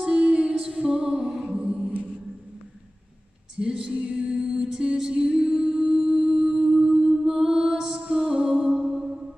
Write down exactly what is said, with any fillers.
Tears for me, 'tis you, 'tis you.